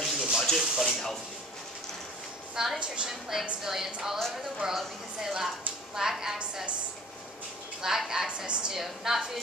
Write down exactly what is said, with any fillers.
into a budget, but eat healthy. Malnutrition plagues billions all over the world because they lack, lack access, lack access to not food